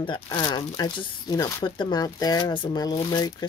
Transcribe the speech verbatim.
And, um, I just, you know, put them out there as my little Merry Christmas